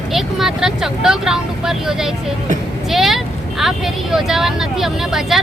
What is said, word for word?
એકમાત્ર ચકડો ગ્રાઉન્ડ ઉપર યોજાય છે, જે આ ફેરી યોજાવા નથી. અમને બજાર